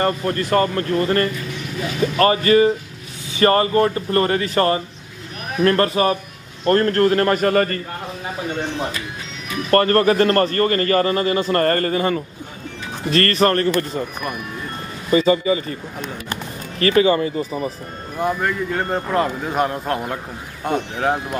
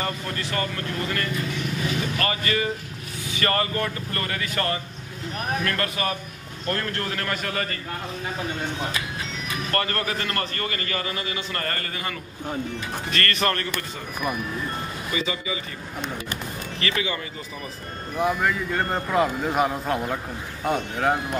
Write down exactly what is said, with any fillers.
फौजी साहब मौजूद ने अज सियालकोट फलोरे की शान मिंबर साहब वो भी मौजूद ने माशाल्लाह जी। पाँच वक्त दिन नमाजी हो गए ने यार उन्होंने दिन सुनाया अगले दिन सानू जी। अस्सलाम वालेकुम फौजी साहब। हाँ जी फौजी साहब क्या हाल ठीक है की पैगाम है दोस्तों वास्ते? पैगाम है जी जेह्ड़े मेरे भरा मिले सारें नूं अस्सलाम वालेकुम।